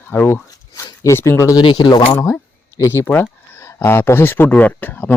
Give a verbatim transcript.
আৰু এই স্প্ৰিংকলাৰটো যদি এইখিনি লগাও নহয় এইখিনিৰ পৰা পঁচিছ ফুট দূৰত